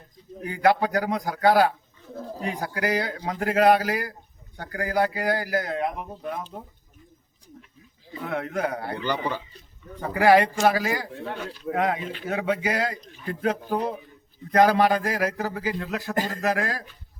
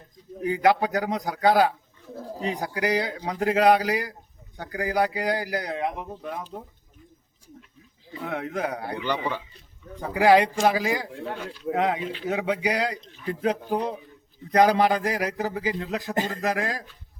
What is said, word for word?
ಈ ದಪ್ಪ ಚರ್ಮ ಸರ್ಕಾರ ಈ ಸಕ್ಕರೆ ಮಂತ್ರಿಗಳಾಗ್ಲಿ ಸಕ್ಕರೆ ಇಲಾಖೆ ಇಲ್ಲ ಯಾವ್ದು ಯಾವ್ದು ಇದು ಸಕ್ಕರೆ ಆಯುಕ್ತರಾಗಲಿ ಇದರ ಬಗ್ಗೆ ಕಿಚ್ಚತ್ತು ವಿಚಾರ ಮಾಡದೆ ರೈತರ ಬಗ್ಗೆ ನಿರ್ಲಕ್ಷ್ಯ ತೋರಿದ್ದಾರೆ.